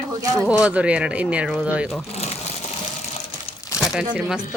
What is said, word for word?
ಹೋದ್ರಿ ಎರಡು ಇನ್ನೆರಡು ಉಳ್ದೋ ಈಗ ಕಾಟನ್ ಸೀರೆ ಮಸ್ತ್